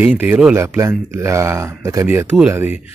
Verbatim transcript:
integró la, plan, la, la candidatura de